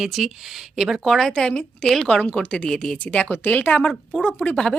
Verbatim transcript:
নিয়েছি। এবার কড়াইতে আমি তেল গরম করতে দিয়ে দিয়েছি। দেখো তেলটা আমার পুরোপুরিভাবে